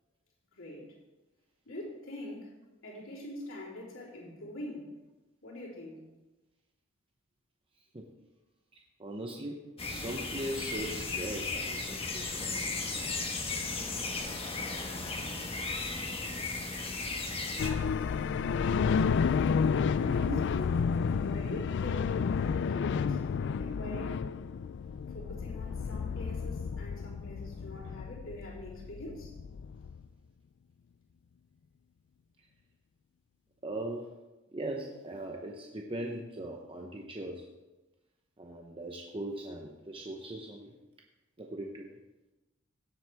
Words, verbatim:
Great. Do you think education standards are improving? What do you think? Honestly, some places yes and some places no. Well, why focusing on some places and some places do not have it? Do you have any experience? Uh, yes, uh, it depends uh, on teachers and uh, schools and resources only, according to me.